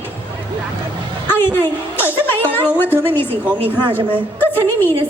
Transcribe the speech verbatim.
เอายังไงปล่อยฉันไปนะตกลงว่าเธอไม่มีสิ่งของมีค่าใช่ไหมก็ฉันไม่มีนะ